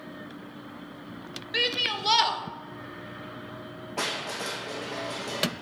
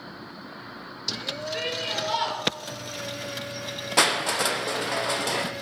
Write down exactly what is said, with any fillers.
(no speech)